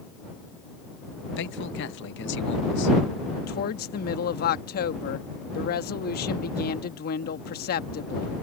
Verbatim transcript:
faithful Catholic as he was. Towards the middle of October, the resolution began to dwindle perceptibly.